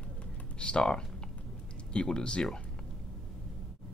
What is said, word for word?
star equal to zero.